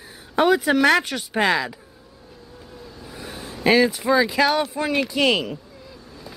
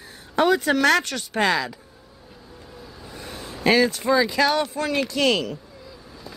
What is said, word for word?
Oh, it's a mattress pad. And it's for a California king.